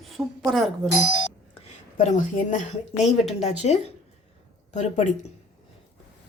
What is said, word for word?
சூப்பராக இருக்குது பாருங்கள். பாருங்கள் எண்ணெய் நெய் விட்டுண்டாச்சு. பருப்படி